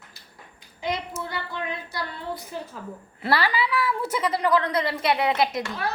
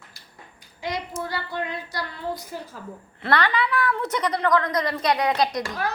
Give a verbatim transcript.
এই পুরো কড়াইটা মুছে খাবো। না না না মুছে খেতে না, গরম তেল আমি কেটে কেটে দিই।